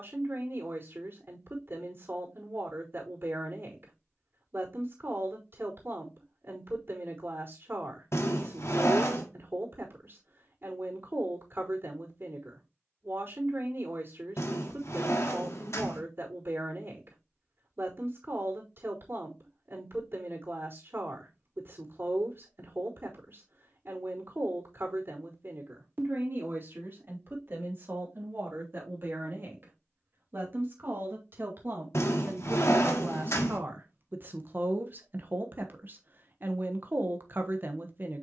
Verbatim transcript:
Wash and drain the oysters and put them in salt and water that will bear an egg. Let them scald till plump and put them in a glass jar. Season cloves and whole peppers, and when cold cover them with vinegar. Wash and drain the oysters and put them in salt and water that will bear an egg. Let them scald till plump and put them in a glass jar with some cloves and whole peppers, and when cold cover them with vinegar. Drain the oysters and put them in salt and water that will bear an egg. Let them scald till plump and put them in a glass jar with some cloves and whole peppers, and when cold cover them with vinegar.